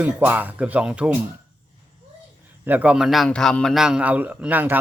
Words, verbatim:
ครึ่งกว่าเกือบสองทุ่มแล้วก็มานั่งทำมานั่งเอานั่งทำ